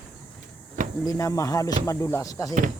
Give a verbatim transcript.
hindi na mahalos madulas kasi